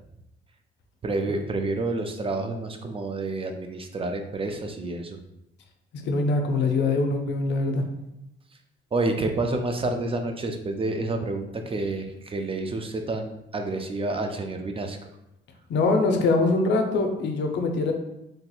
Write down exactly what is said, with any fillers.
Prefi- Prefiero los trabajos más como de administrar empresas y eso. Es que no hay nada como la ayuda de uno, weón, la verdad. Oye, ¿qué pasó más tarde esa noche después de esa pregunta que, que le hizo usted tan agresiva al señor Vinasco? No, nos quedamos un rato y yo cometí el